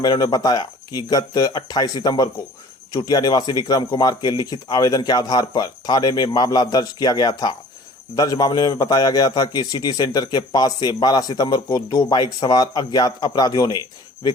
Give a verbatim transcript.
MLA ने बताया कि गत अट्ठाईस सितंबर को चुटिया निवासी विक्रम कुमार के लिखित आवेदन के आधार पर थाने में मामला दर्ज किया गया था। दर्ज मामले में बताया गया था कि सिटी सेंटर के पास से बारह सितंबर को दो बाइक सवार अज्ञात अपराधियों ने